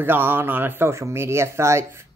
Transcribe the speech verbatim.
on on social media sites.